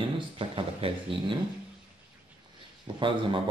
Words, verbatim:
Para cada pezinho. Vou fazer uma